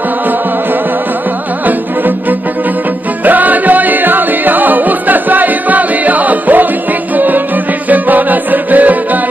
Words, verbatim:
Ranjo i Alija, Ustaša i Malija, politiku dužiše pa na Srbe udari.